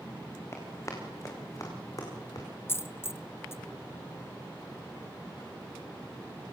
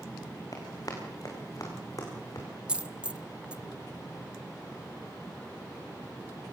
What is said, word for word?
(no speech)